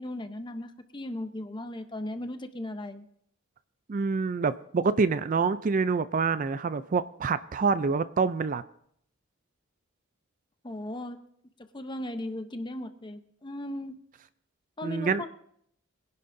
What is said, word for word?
นูไหนแนะนำไหมคะพี่หนูหิวมากเลยตอนนี้ไม่รู้จะกินอะไรอืมแบบปกติเนี่ยน้องกินเมนูแบบประมาณไหนนะครับแบบพวกผัดทอดหรือว่าต้มเป็นหลักโหจะพูดว่าไงดีคือกินได้หมดเลยอืมเอาอืมงั้นเมนูพวก